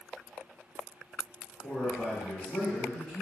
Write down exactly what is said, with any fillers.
Four or five years later,